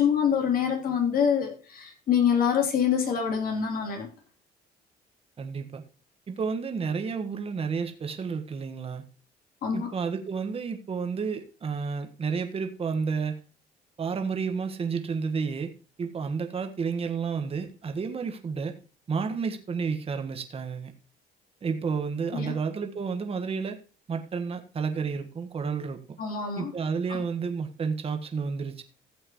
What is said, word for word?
சும்மா அந்த ஒரு நேரத்த வந்து நீங்க எல்லாரும் சேர்ந்து செலவிடுங்கன்னு தான் நான் நெனைப்பேன். கண்டிப்பா. இப்ப வந்து நெறைய ஊர்ல நெறைய ஸ்பெஷல் இருக்கு இல்லைங்களா? ஆமா. இப்ப அதுக்கு வந்து இப்போ வந்து அ நெறைய பேர் இப்ப அந்த பாரம்பரியமா செஞ்சுட்டு இருந்ததையே, இப்ப அந்த காலத்து இளைஞர்லாம் வந்து அதே மாரி ஃபுட்ட மாடர்னைஸ் பண்ணி விக்க ஆரம்பிச்சுட்டாங்கங்க. இப்போ வந்து அந்த அப்படியா? காலத்துல இப்போ வந்து மதுரையில மட்டன்னா தலக்கறி இருக்கும், குடல் இருக்கும். ஆமா, ஆமா. இப்ப அதிலேயே ஆ. வந்து மட்டன் சாப்ஸ்ன்னு வந்துருச்சு.